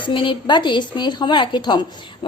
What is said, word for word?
Minute বা ত্ৰিছ minute সময় ৰাখি থ'ম।